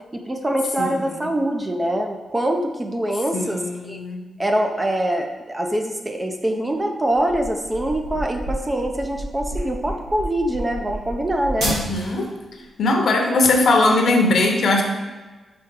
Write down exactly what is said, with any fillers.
e principalmente Sim. na área da saúde, né? Quanto que doenças Sim. que eram, é, às vezes, exterminatórias, assim, e com, a, e com a ciência a gente conseguiu. O próprio Covid, né? Vamos combinar, né? Uhum. Não, agora que você falou, me lembrei que eu acho